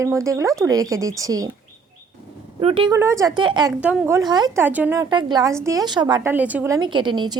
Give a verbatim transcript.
এর মধ্যে এগুলো তুলে রেখে দিচ্ছি। রুটিগুলো যাতে একদম গোল হয় তার জন্য একটা গ্লাস দিয়ে সব আটার লেচিগুলো আমি কেটে নিয়েছি।